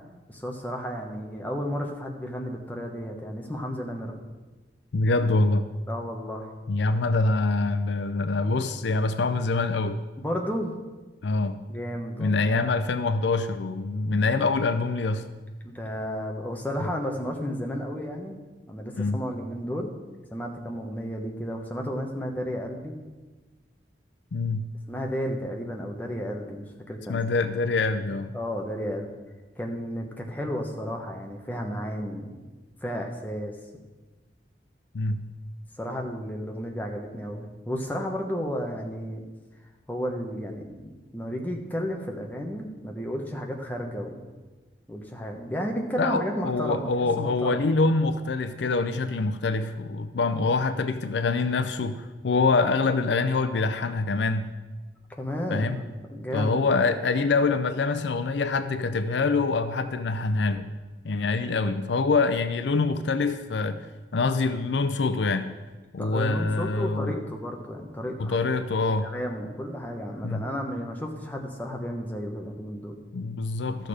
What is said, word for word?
بس هو الصراحة يعني أول مرة أشوف حد بيغني بالطريقة ديت، يعني اسمه حمزة نمرة. بجد والله. اه والله. يا عم ده انا ده ده أنا بص يعني بسمعه من زمان قوي. برضو. اه، جامد من والله. ايام ألفين وحداشر ومن ايام اول البوم لي اصلا. ده هو الصراحة أنا ما بسمعوش من زمان قوي يعني، أنا لسه سامعه مم. اليومين دول. سمعت كام أغنية ليه كده، وسمعت أغنية اسمها داري يا قلبي. مم. اسمها داري تقريبا أو داري يا قلبي، مش فاكر اسمها كان. دا- داري قلبي اه. اه داري يا قلبي. كانت كانت حلوة الصراحة، يعني فيها معاني، فيها إحساس. مم. الصراحة ال- الأغنية دي عجبتني أوي. والصراحة برضو هو يعني، هو ال يعني لما بيجي يتكلم في الأغاني ما بيقولش حاجات خارجة، وما بيقولش حاجة، يعني لا، بيتكلم في حاجات هو محترمة، هو تحس هو ليه محترم. لون مختلف كده وليه شكل مختلف وطبعا وهو حتى بيكتب اغاني لنفسه. وهو اغلب الاغاني هو اللي بيلحنها كمان. كمان. فاهم. فهو جامد. قليل قوي لما تلاقي مثلا اغنيه حد كاتبها له او حد ملحنها له. يعني قليل قوي، فهو يعني لونه مختلف. آه، انا قصدي لون صوته يعني. و... لا، لون صوته وطريقته برضه، يعني طريقته حتى وطريقته في اه. كلامه وكل حاجة عامة، أنا م- ما شفتش حد الصراحة بيعمل زيه كده من دول. بالظبط.